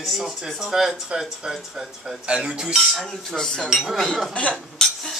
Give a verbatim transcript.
Santé très très très très très très. À nous tous. À nous tous. Oui.